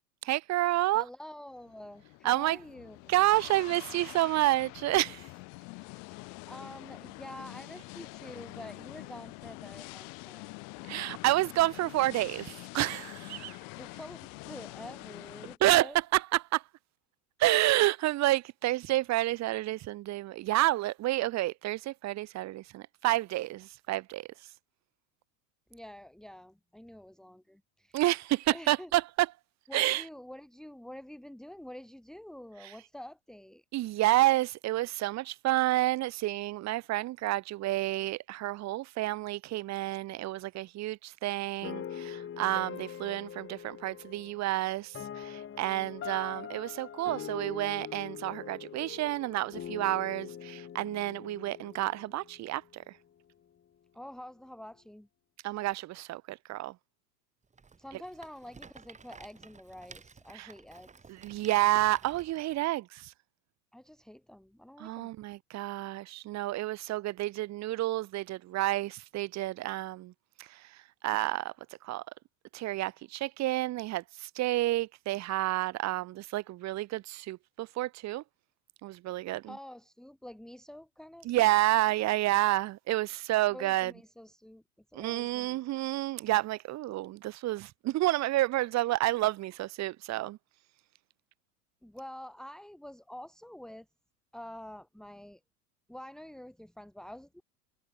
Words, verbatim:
Hey girl! Hello. Oh How are my you? gosh, I missed you so much. Um, yeah, I missed you too, but you were gone for a very long time. I was gone for four days. It felt forever. I'm like Thursday, Friday, Saturday, Sunday. Mo- Yeah, li- wait, okay, wait. Thursday, Friday, Saturday, Sunday. Five days. Five days. Yeah, yeah, I knew it was longer. What did you, what did you, what have you been doing? What did you do? What's the update? Yes, it was so much fun seeing my friend graduate. Her whole family came in. It was like a huge thing. Um, they flew in from different parts of the U S and um, it was so cool. So we went and saw her graduation, and that was a few hours. And then we went and got hibachi after. Oh, how's the hibachi? Oh my gosh, it was so good, girl. It, Sometimes I don't like it because they put eggs in the rice. I hate eggs. yeah. Oh, you hate eggs. I just hate them. I don't like Oh them. my gosh. No, it was so good. They did noodles, they did rice, they did um uh what's it called? Teriyaki chicken, they had steak, they had um this like really good soup before too. It was really good. Oh, soup, like miso kind of? Yeah, yeah, yeah. It was so Always the good. miso soup. It's always the miso soup. Mm-hmm. Yeah, I'm like, ooh, this was one of my favorite parts. I, lo I love miso soup, so. Well, I was also with uh my well, I know you're with your friends, but I was with